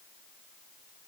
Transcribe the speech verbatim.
(no speech)